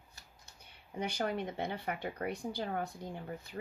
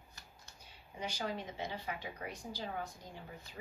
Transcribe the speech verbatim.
And they're showing me the benefactor, grace and generosity, number three.